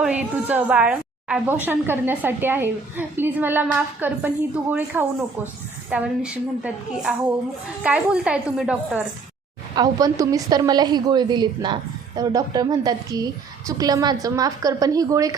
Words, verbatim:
गोळी तुझं बाळ ॲबॉर्शन करण्यासाठी आहे, प्लीज मला माफ कर, पण ही तू गोळी खाऊ नकोस. त्यावर निशी म्हणतात की अहो काय बोलताय तुम्ही डॉक्टर, अहो पण तुम्हीच तर मला ही गोळी दिलीत ना. तर डॉक्टर म्हणतात की चुकलं माझं, माफ कर, पण ही गोळी